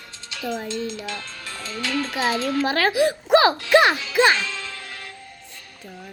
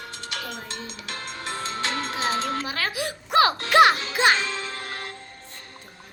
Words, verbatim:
വഴിയില്ല. കാര്യം പറയാം.